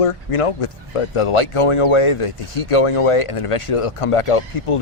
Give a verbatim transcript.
you know, with the light going away, the, the heat going away, and then eventually it'll come back out. People